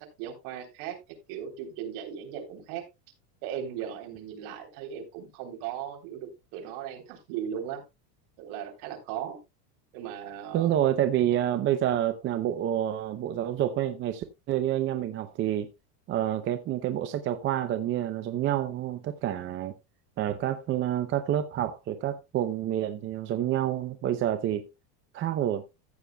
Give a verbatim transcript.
sách giáo khoa khác, các kiểu chương trình dạy giảng dạy cũng khác. Cái em giờ em mà nhìn lại thấy em cũng không có hiểu được tụi nó đang học gì luôn á, thật là khá là khó. Nhưng mà Đúng rồi, tại vì à, bây giờ là bộ bộ giáo dục ấy, ngày xưa như anh em mình học thì ờ, cái cái bộ sách giáo khoa gần như là nó giống nhau, đúng không? Tất cả à, các các lớp học rồi các vùng miền thì nó giống nhau. Bây giờ thì khác rồi.